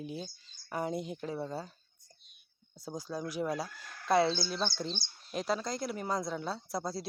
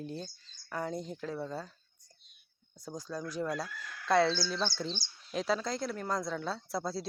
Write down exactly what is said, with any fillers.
आहे आणि इकडे बघा असं बसलो आम्ही जेवायला. काळ्या दिली भाकरी. येताना काय केलं मी मांजरांना चपाती